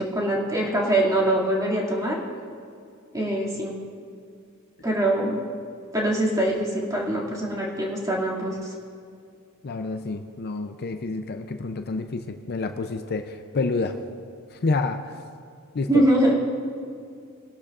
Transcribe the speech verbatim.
con la- el café no lo volvería a tomar, eh, sí, pero, pero sí está difícil para una persona que le gustan ambos. La verdad sí, no, qué difícil, tan- qué pregunta tan difícil. Me la pusiste peluda. Ya, listo.